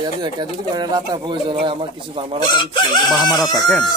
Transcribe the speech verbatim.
যদি রাতা প্রয়োজন হয় আমার কিছু বামারাতা দিচ্ছে বামারাতা কেন